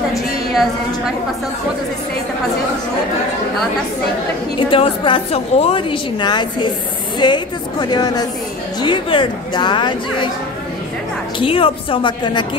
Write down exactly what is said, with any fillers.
dias, a gente vai repassando todas as receitas, fazendo junto, ela tá sempre aqui. Então os pratos são originais, receitas coreanas de verdade. De verdade. Que opção bacana aqui.